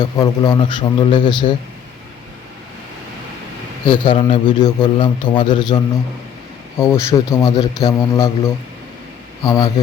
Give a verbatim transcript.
ফলগুলো অনেক সুন্দর লেগেছে, এই কারণে ভিডিও করলাম তোমাদের জন্য। অবশ্যই তোমাদের কেমন লাগলো আমাকে